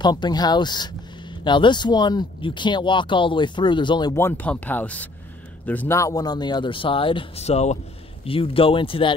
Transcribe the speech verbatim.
pumping house. Now this one, you can't walk all the way through. There's only one pump house. There's not one on the other side. So you'd go into that